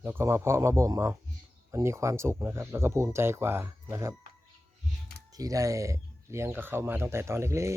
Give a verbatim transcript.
แล้วก็มาเพาะมาบ่มเอามันมีความสุขนะครับแล้วก็ภูมิใจกว่านะครับที่ได้เลี้ยงกับเขามาตั้งแต่ตอนเล็ก